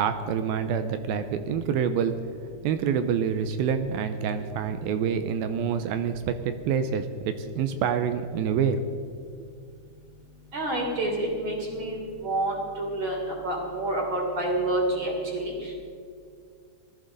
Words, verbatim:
Stark reminder that life is incredible, incredibly resilient and can find a way in the most unexpected places. It's inspiring in a way. Yeah, it is. It makes me want to learn about more about biology actually.